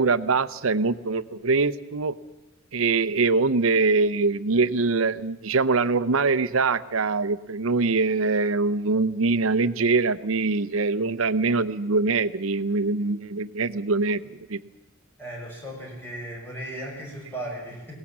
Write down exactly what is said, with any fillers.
bassa è molto molto fresco e, e onde le, le, diciamo la normale risacca, che per noi è un'ondina leggera, qui c'è l'onda almeno di due metri, un metro e mezzo, due metri. Eh, lo so, perché vorrei anche surfare lì.